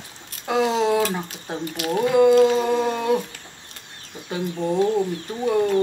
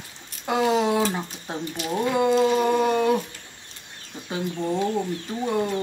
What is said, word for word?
Ô, nó có tầng bố. Có tầng bố, mình chú ơi.